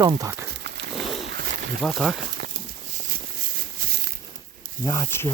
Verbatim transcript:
piątak. Chyba tak. Ja cię...